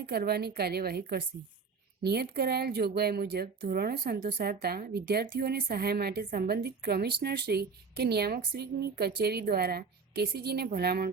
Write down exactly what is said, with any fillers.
કરવાની કાર્યવાહી કરશે. નિયત કરાયેલ જોગવાઈ મુજબ ધોરણો સંતોષાતા વિદ્યાર્થીઓને સહાય માટે સંબંધિત કમિશનરશ્રી કે નિયામકશ્રીની કચેરી દ્વારા કેસીજીને ભલામણ